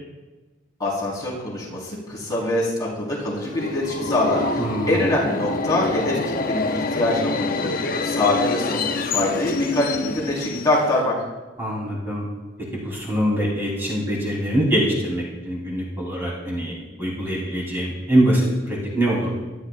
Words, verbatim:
Asansör konuşması kısa ve akılda kalıcı bir iletişim sağlar. En Hımm. önemli nokta hedef kitlenin ihtiyacını bulduğu sade ve somut faydayı birkaç cümlede net şekilde aktarmak. Anladım. Peki bu sunum ve iletişim becerilerini geliştirmek için günlük olarak, hani, uygulayabileceğim en basit pratik ne olur?